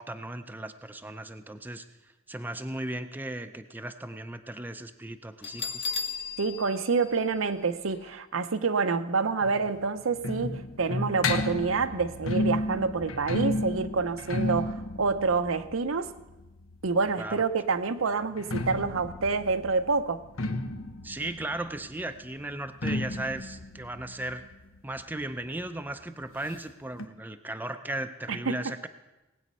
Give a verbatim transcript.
¿no? Entre las personas. Entonces se me hace muy bien que, que quieras también meterle ese espíritu a tus hijos. Sí, coincido plenamente, sí. Así que bueno, vamos a ver entonces si tenemos la oportunidad de seguir viajando por el país, seguir conociendo otros destinos. Y bueno, claro, espero que también podamos visitarlos a ustedes dentro de poco. Sí, claro que sí. Aquí en el norte ya sabes que van a ser más que bienvenidos, nomás que prepárense por el calor que terrible hace acá.